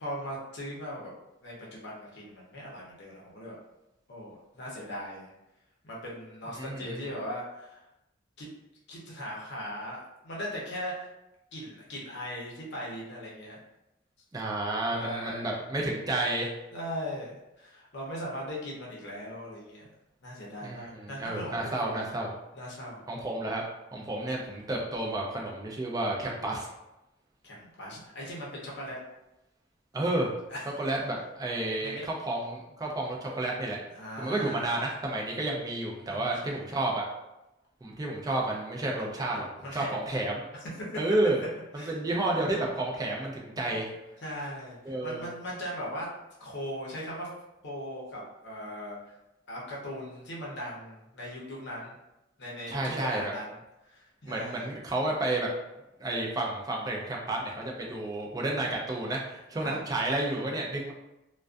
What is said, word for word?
พอมาซื้อมาแบบในปัจจุบันมากินมันไม่อร่อยเหมือนเดิมผมก็เลยแบบโอ้น่าเสียดายมันเป็นนอสตาเจียที่แบบว่าคิดคิดหาหามันได้แต่แค่กลิ่นกลิ่นไอที่ปลายลิ้นอะไรเงี้ยอ่ามันมันแบบไม่ถึงใจได้เราไม่สามารถได้กินมันอีกแล้วอะไรเงี้ยน่าเสียดายมากน่าเออน่าเศร้าน่าเศร้าน่าเศร้าของผมเหรอครับของผมเนี่ยผมเติบโตกับขนมที่ชื่อว่าแคมปัสแคมปัสไอ้ที่มันเป็นช็อกโกแลตเออช็อกโกแลตแบบไอ้ข้าวพองข้าวพองรสช็อกโกแลตนี่แหละมันก็อยู่มานานนะสมัยนี้ก็ยังมีอยู่แต่ว่าที่ผมชอบอ่ะผมที่ผมชอบมันไม่ใช่รสชาติหรอกชอบของแถมเออมันเป็นยี่ห้อเดียวที่แบบของแถมมันถึงใจใช่มันมันมันจะแบบว่าโคใช้คำว่าโคกับเอ่อการ์ตูนที่มันดังในยุคยุคนั้นในในใช่ใช่แบบเหมือนเหมือนเขาไปแบบไอ้ฝั่งฝั่งเพลงแคมปัสเนี่ยเขาจะไปดูโมเดิร์นไนน์การ์ตูนนะช่วงนั้นฉายอะไรอยู่ก็เนี่ยดึง